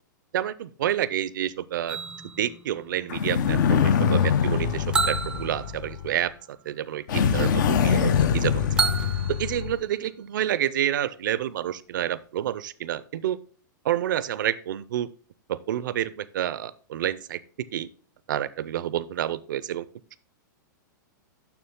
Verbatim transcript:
যে আমার একটু ভয় লাগে এই যে এসব আ কিছু দেখি অনলাইন মিডিয়া প্ল্যাটফর্ম এসব বা ম্যাট্রিমনি যেসব প্ল্যাটফর্ম গুলো আছে, আবার কিছু অ্যাপস আছে যেমন ওই Tinder বলুন, কি যেন আছে। তো এই যে এগুলোতে দেখলে একটু ভয় লাগে যে এরা রিলায়েবল মানুষ কিনা, এরা ভালো মানুষ কিনা। কিন্তু আমার মনে আছে আমার এক বন্ধু সফলভাবে এরকম একটা অনলাইন সাইট থেকেই তার একটা বিবাহ বন্ধনে আবদ্ধ হয়েছে এবং খুব